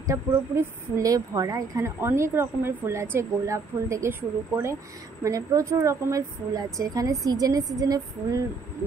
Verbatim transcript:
এটা পুরোপুরি ফুলে ভরা। এখানে অনেক রকমের ফুল আছে, গোলাপ ফুল থেকে শুরু করে মানে প্রচুর রকমের ফুল আছে। এখানে সিজনে সিজনে ফুল